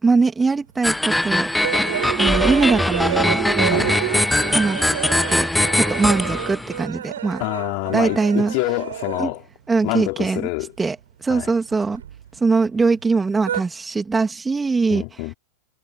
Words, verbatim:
まあね、やりたいこと、あの、夢だからやるから、まあ、ちょっと満足って感じで、まあ、ああ、まあ、い大体の、一応、そね、の、うん、経満足す験しる。て、そうはい。そうそう、その領域にもまあ達したし、うんうん